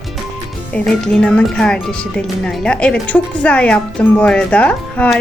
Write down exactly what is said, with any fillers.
Evet, Lina'nın kardeşi de Lina'yla. Evet, çok güzel yaptın bu arada. Harika.